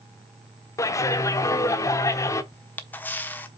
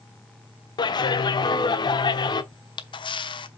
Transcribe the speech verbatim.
(no speech)